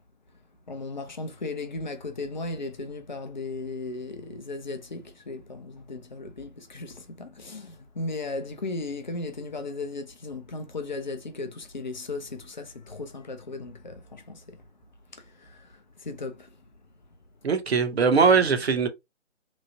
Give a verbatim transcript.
Alors, mon marchand de fruits et légumes à côté de moi, il est tenu par des Asiatiques. Je n'ai pas envie de dire le pays parce que je ne sais pas. Mais euh, du coup, il, comme il est tenu par des Asiatiques, ils ont plein de produits asiatiques. Tout ce qui est les sauces et tout ça, c'est trop simple à trouver. Donc euh, franchement, c'est c'est top. Ok, ben moi ouais, j'ai fait une